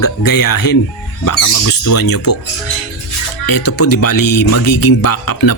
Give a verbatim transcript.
gayahin. Baka magustuhan nyo po. Ito po, di bali magiging backup na